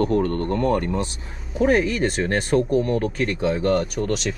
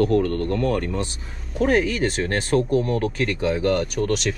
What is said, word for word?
ホールドとかもあります。これいいですよね。走行モード切り替えがちょうどシフ